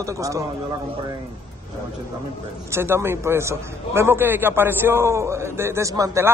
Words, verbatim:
¿Cuánto te costó? Ah, no, yo la compré en ochenta mil pesos. ochenta mil pesos. Vemos que, que apareció de, desmantelada.